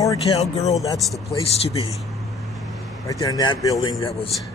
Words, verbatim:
Our cowgirl, that's the place to be. Right there in that building that was